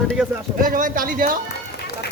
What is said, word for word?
ঠিক আছে আসো এই সবাই তালি দাও